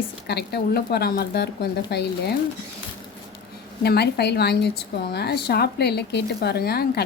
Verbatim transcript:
கரெக்டாக உள்ளே போகிற மாதிரி தான் இருக்கும் இந்த ஃபைலு. இந்த மாதிரி ஃபைல் வாங்கி வச்சுக்கோங்க. ஷாப்பில் எல்லாம் கேட்டு பாருங்கள்.